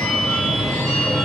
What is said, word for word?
(no speech)